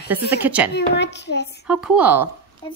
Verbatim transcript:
This is the kitchen. Watch this. How cool.